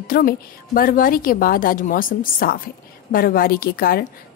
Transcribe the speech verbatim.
क्षेत्रों में बर्फबारी के बाद आज मौसम साफ है। बर्फबारी के कारण